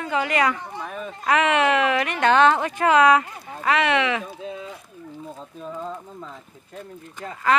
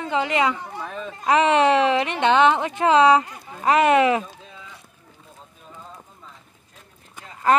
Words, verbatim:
cầu liền ờ lên đó ôi cho ờ